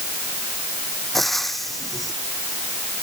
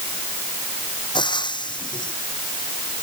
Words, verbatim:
(no speech)